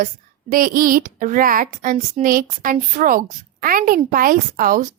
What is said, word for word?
They eat rats and snakes and frogs, and in Pile's house